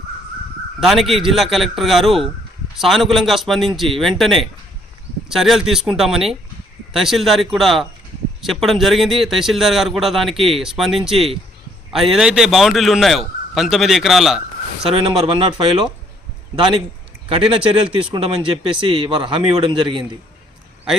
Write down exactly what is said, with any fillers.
దానికి జిల్లా కలెక్టర్ గారు సానుకూలంగా స్పందించి వెంటనే చర్యలు తీసుకుంటామని తహసీల్దార్కి కూడా చెప్పడం జరిగింది. తహసీల్దార్ గారు కూడా దానికి స్పందించి ఏదైతే బౌండరీలు ఉన్నాయో పంతొమ్మిది ఎకరాల సర్వే నెంబర్ వన్ నాట్ ఫైవ్లో దానికి కఠిన చర్యలు తీసుకుంటామని చెప్పేసి వారు హామీ ఇవ్వడం జరిగింది.